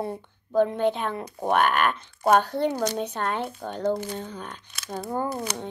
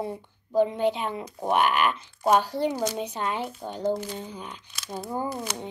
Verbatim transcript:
บนไปทางขวาขวาขึ้นบนไปซ้ายก็ลงนะคะอย่างงง